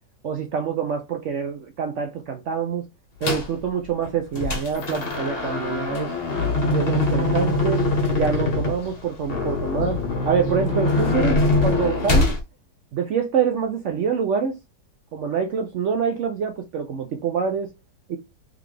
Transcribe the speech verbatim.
o si estamos nomás por querer cantar, pues cantábamos, pero disfruto mucho más eso, ya, ya la plática ya cambia, ya, ya lo tomamos por, por tomar. A ver, por ejemplo, ¿tú quieres, cuando sales de fiesta, eres más de salir a lugares, como nightclubs, no nightclubs ya, pues, pero como tipo bares,